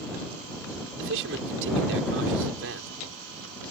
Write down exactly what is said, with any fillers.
The fishermen continued their cautious advance.